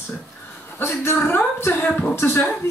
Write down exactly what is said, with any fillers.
Als ik de ruimte heb om te zeggen